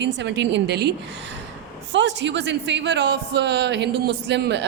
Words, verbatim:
nineteen seventeen in Delhi. First, he was in favor of uh, Hindu-Muslim